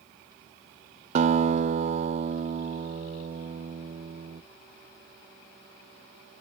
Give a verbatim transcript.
(no speech)